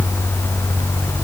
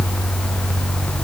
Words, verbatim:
(no speech)